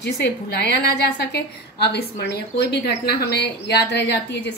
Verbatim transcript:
जिसे भुलाया ना जा सके, अविस्मरणीय। कोई भी घटना हमें याद रह जाती है, जैसे